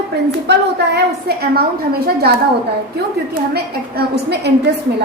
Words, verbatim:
Principal होता है उससे अमाउंट हमेशा ज़्यादा होता है। क्यों? क्योंकि हमें उसमें इंटरेस्ट मिला।